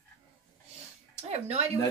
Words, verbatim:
I have no idea what